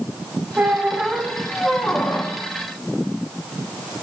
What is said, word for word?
(no speech)